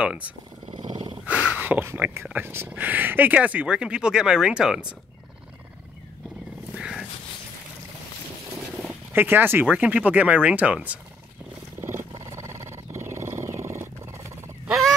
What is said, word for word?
ringtones. Oh my gosh. Hey Cassie, where can people get my ringtones? Hey Cassie, where can people get my ringtones?